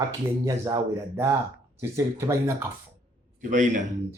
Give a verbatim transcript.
Haki ennya zawera dda tebalina kafo tebalina